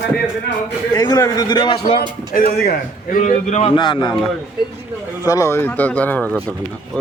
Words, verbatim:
এইগুলোর ভিতরে দূরে মাছলো এই না না না চলো এই তার কথা না।